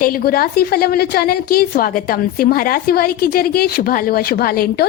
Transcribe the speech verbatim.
తెలుగు రాశి ఫలముల ఛానల్ కి స్వాగతం. సింహరాశి వారికి జరిగే శుభాలు అశుభాలేంటో